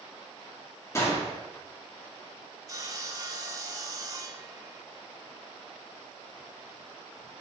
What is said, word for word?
(no speech)